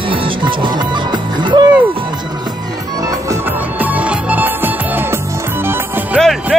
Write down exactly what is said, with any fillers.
Hey, hey.